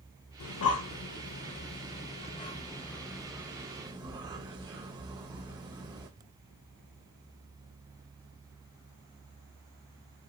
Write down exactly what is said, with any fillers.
(no speech)